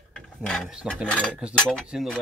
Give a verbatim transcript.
No, it's not going to work because the bolt's in the way.